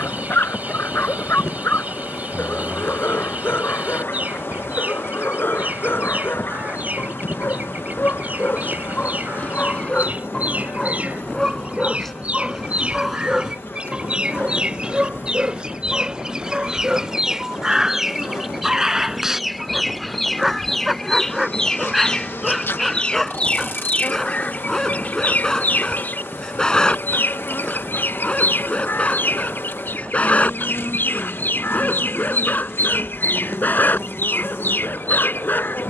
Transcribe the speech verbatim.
(no speech)